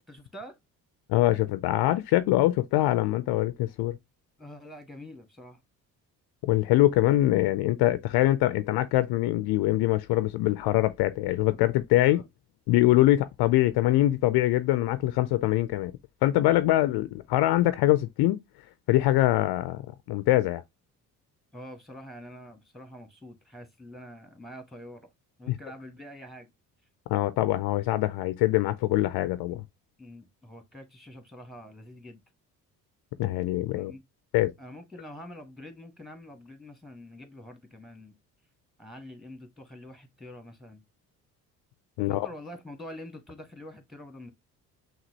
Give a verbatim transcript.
انت شفتها؟ اه شفتها، عارف شكله او شفتها لما انت وريتني الصورة. اه لا جميله بصراحه. والحلو كمان يعني، انت تخيل انت انت معاك كارت من ام دي، وام دي مشهوره بس- بالحراره بتاعتها. يعني شوف الكارت بتاعي اه بيقولوا لي طبيعي ثمانين، دي طبيعي جدا، ومعاك ل خمسة وثمانين كمان. فانت بالك بقى الحراره عندك حاجه و60، فدي حاجه ممتازه يعني. اه بصراحه يعني انا بصراحه مبسوط، حاسس ان انا معايا طياره ممكن اعمل بيها اي حاجه. اه طبعا هو يساعدك، هيسد معاك في كل حاجه طبعا. مم. هو كارت الشاشه بصراحه لذيذ جدا. يعني أم- ممتاز. انا ممكن لو هعمل ابجريد ممكن اعمل ابجريد مثلا نجيب له هارد كمان، اعلي الام دوت اتنين اخليه واحد تيرا مثلا. ان بفكر هو والله في موضوع الام دوت اتنين ده اخليه واحد تيرا بدل